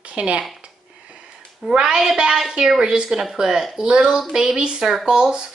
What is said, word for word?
connect. Right about here, we're just going to put little baby circles